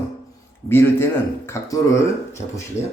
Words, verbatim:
밀을 때는 각도를 잘 보실래요?